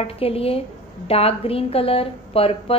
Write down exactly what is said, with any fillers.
के लिए dark green colour, purple